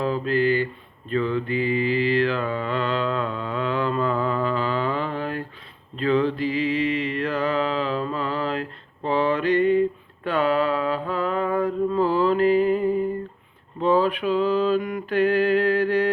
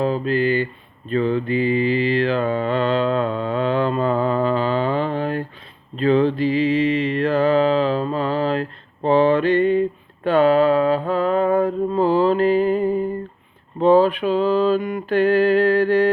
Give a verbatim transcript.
হবে যদি আমায় যদি আমায় পরে তাহার মনে বসন্তের